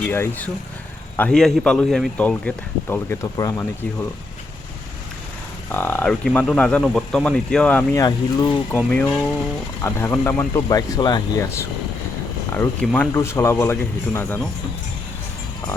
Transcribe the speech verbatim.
আহিছোঁ আহি আহি পালোহি আমি টল গেট টল গেটৰ পৰা মানে কি হ'ল আৰু কিমানটো নাজানো বৰ্তমান এতিয়াও আমি আহিলোঁ কমেও আধা ঘণ্টামানটো বাইক চলাই আহি আছোঁ আৰু কিমান দূৰ চলাব লাগে সেইটো নাজানো